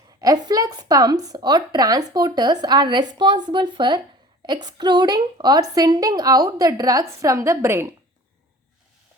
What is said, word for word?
Efflux pumps or transporters are responsible for excluding or sending out the drugs from the brain.